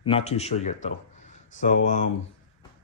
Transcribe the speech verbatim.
Not too sure yet though. So um,